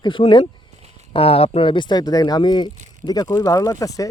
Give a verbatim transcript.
শুনেন আর আপনারা বিস্তারিত দেখেন। আমি দেখে খুবই ভালো লাগতেছে।